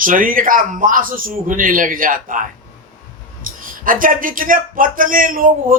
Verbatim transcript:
शरीर का मांस सूखने लग जाता है। अच्छा, जितने पतले लोग होते